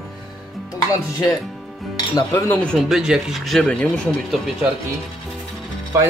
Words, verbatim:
To znaczy się, na pewno muszą być jakieś grzyby, nie muszą być to pieczarki. Fajne.